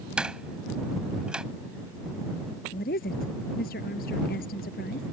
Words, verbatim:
What is it? Mister Armstrong asked in surprise.